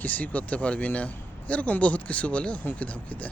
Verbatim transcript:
কিছুই করতে পারবি না, এরকম বহুত কিছু বলে হুমকি ধামকি দেয়।